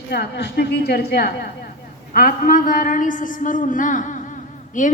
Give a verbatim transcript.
कृष्ण की चर्चा आत्मा गाराणी सस्मरू ना